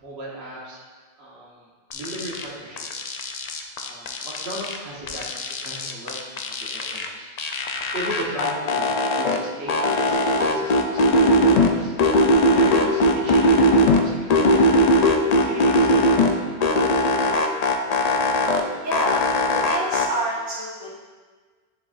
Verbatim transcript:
mobile apps, um, delivery partnerships. Um, McDonald's has adapted to customer loyalty with different things. Even the drive-thru uses A I systems to orders, making Yeah, meals are too good